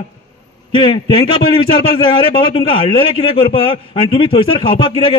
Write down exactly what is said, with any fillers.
कितें तांकां पयलीं विचारपाक जाय, अरे बाबा तुमकां हाडलेले कितें करपाक आनी तुमी थंयसर खावपाक कितें